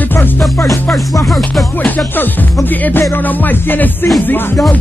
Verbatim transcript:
First, the first, first, rehearse, the quench your thirst. I'm getting paid on a mic and it's easy. The whole